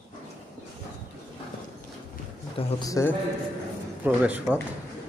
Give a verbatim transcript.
এটা হচ্ছে প্রবেশ পথ।